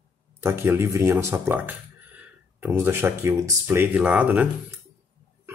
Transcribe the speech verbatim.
Tá aqui a livrinha nessa placa. Então, vamos deixar aqui o display de lado, né?